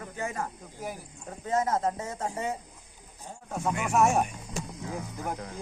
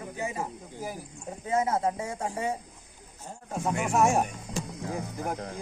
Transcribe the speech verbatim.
തൃപ്തിയായിനാ തൃപ്തിയായിനാ തണ്ടേ തണ്ടേ സന്തോഷമായ